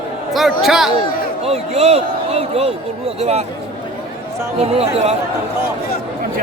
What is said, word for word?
sao cha ô vô ô vô con luôn được chưa ba sao con luôn được chưa ba